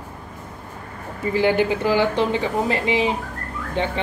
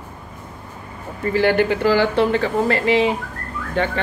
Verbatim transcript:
Tapi bila ada petrol atom dekat Promek ni, dah